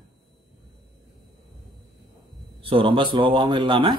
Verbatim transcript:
so ரொம்ப ஸ்லோவாகவும் இல்லாமல்